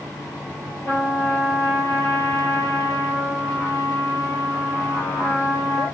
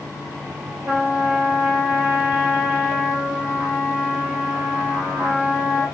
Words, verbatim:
(no speech)